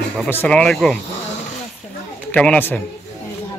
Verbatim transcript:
বাবা আসসালামু আলাইকুম, কেমন আছেন?